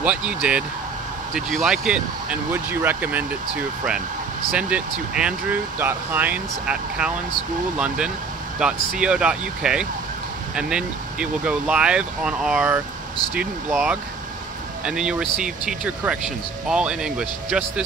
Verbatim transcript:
what you did, did you like it, and would you recommend it to a friend? Send it to andrew dot hines at cowan school london dot co dot U K, and then it will go live on our student blog, and then you'll receive teacher corrections, all in English, just this